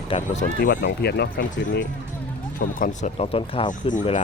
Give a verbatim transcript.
การกุศลที่วัดหนองเพียนเนาะค่ำคืนนี้ชมคอนเสิร์ตน้องต้นข้าวขึ้นเวลา